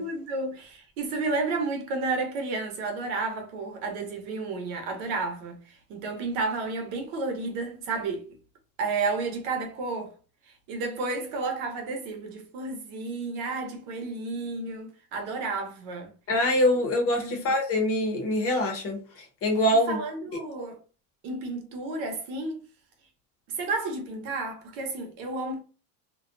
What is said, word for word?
Tudo. Isso me lembra muito quando eu era criança. Eu adorava pôr adesivo em unha, adorava. Então eu pintava a unha bem colorida, sabe? É, a unha de cada cor. E depois colocava adesivo de florzinha, de coelhinho. Adorava. Ah, eu, eu gosto de fazer, me, me relaxa. É E igual. falando em pintura, assim, você gosta de pintar? Porque assim, eu amo